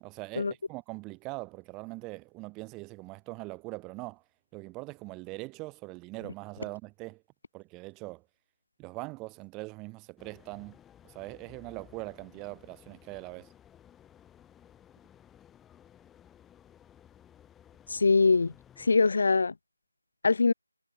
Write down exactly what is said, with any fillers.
O sea, es, Solo es que- como complicado porque realmente uno piensa y dice como esto es una locura, pero no. Lo que importa es como el derecho sobre el dinero, más allá de dónde esté. Porque de hecho, los bancos entre ellos mismos se prestan. O sea, es, es una locura la cantidad de operaciones que hay a la vez. Sí, sí, o sea, al final.